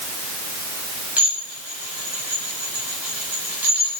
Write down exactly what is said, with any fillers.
(no speech)